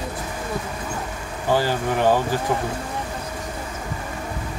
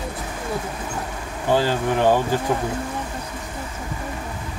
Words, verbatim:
A nie, dobra, on gdzie to był?